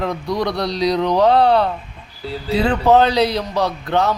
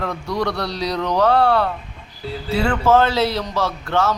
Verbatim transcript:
ದೂರದಲ್ಲಿರುವ ತಿರುಪಾಳೆ ಎಂಬ ಗ್ರಾಮ